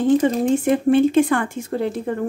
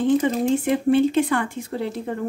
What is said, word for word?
नहीं करूँगी, सिर्फ मिल्क के साथ ही इसको रेडी करूँगी।